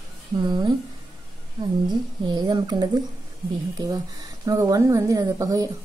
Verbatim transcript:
மூணு அஞ்சு ஏழு. நமக்கு என்னது பி. ஓகேவா? நமக்கு ஒன் வந்து என்னது பகை